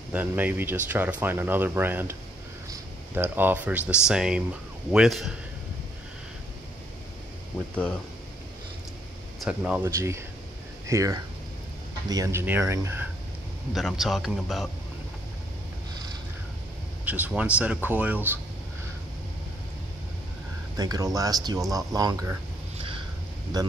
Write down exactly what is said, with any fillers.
then maybe just try to find another brand that offers the same width with the technology here, the engineering that I'm talking about. Just one set of coils. I think it'll last you a lot longer than